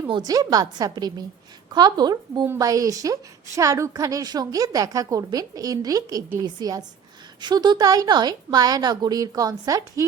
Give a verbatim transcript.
মজে বাচ্চা প্রেমী। খবর, মুম্বাইয়ে এসে শাহরুখ খানের সঙ্গে দেখা করবেন এনরিক ইগলেসিয়াস। শুধু তাই নয়, মায়ানগরীর কনসার্ট